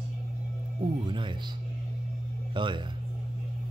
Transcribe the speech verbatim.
Ooh, nice. Hell yeah.